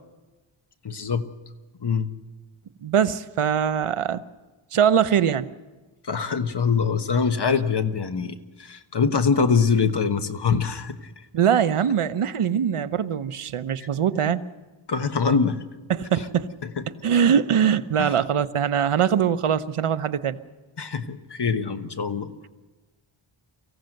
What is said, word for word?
بالظبط. مم. بس ف ان شاء الله خير يعني. فان شاء الله، بس انا مش عارف بجد يعني. طب انتوا عايزين تاخدوا زيزو ليه؟ طيب ما تسيبونا. لا يا عم، الناحيه اليمين برضه مش مش مظبوطه يعني. طب احنا عملنا. لا لا خلاص، احنا هناخده وخلاص، مش هناخد حد تاني. خير يا عم ان شاء الله.